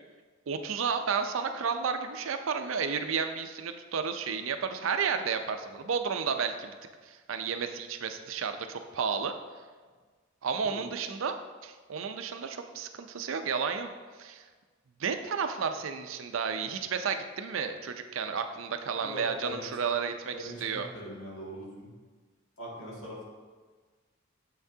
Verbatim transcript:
otuza ben sana krallar gibi şey yaparım ya. Airbnb'sini tutarız, şeyini yaparız. Her yerde yaparsın bunu. Bodrum'da belki bir tık. Hani yemesi içmesi dışarıda çok pahalı. Ama onun dışında onun dışında çok bir sıkıntısı yok. Yalan yok. Ne taraflar senin için daha iyi? Hiç mesela gittin mi çocukken aklında kalan veya canım şuralara gitmek istiyor? Akdeniz tarafı.